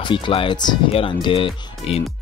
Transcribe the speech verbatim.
traffic lights here and there in